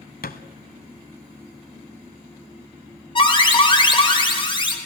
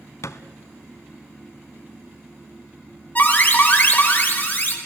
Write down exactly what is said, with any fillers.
(no speech)